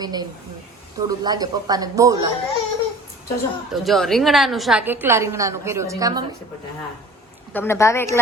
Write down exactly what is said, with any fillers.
થોડુંક લાગે પપ્પાને બહુ લાગે. તો જો રીંગણાનું શાક એકલા રીંગણાનું કર્યું છે કામ તમને ભાવે એકલા